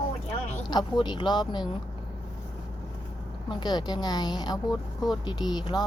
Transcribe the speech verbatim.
พูดยังไงเอาพูดอีกรอบนึงมันเกิดยังไงเอาพูดพูดดีๆอีกรอบ